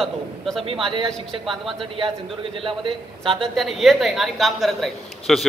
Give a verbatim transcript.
जातो तसं मी माझ्या या शिक्षक बांधवांसाठी या सिंधुदुर्ग जिल्ह्यामध्ये सातत्याने येत आहे आणि काम करत राहील।